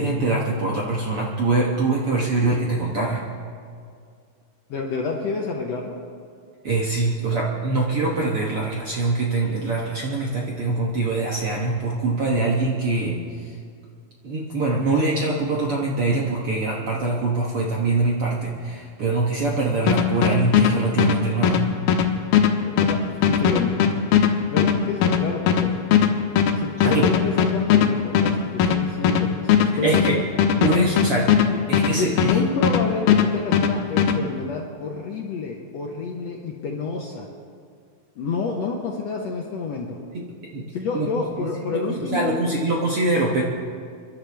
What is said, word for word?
enterarte por otra persona, tuve, tuve que haber sido yo el que te contara. ¿De, de verdad quieres arreglarlo? Eh, sí, o sea, no quiero perder la relación que tengo, la relación de amistad que tengo contigo de hace años por culpa de alguien que, mm, bueno, no le echa la culpa totalmente a ella porque gran parte de la culpa fue también de mi parte, pero no quisiera perderla por alguien que es relativamente nuevo. Es que, por eso, o sea, es que se... Muy probablemente tengas una enfermedad horrible, horrible y penosa. No, no lo consideras en este momento. Si yo, yo, por, por el uso... O sea, lo, lo considero, pero...